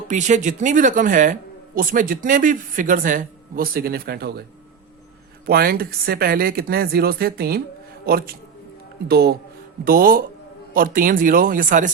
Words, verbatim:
पीछे जितनी भी रकम है उसमें जितने भी फिगर्स हैं वो सिग्निफिकेंट हो गए। पॉइंट से पहले कितने जीरो थे? तीन और दो, दो और तीन जीरो, ये सारे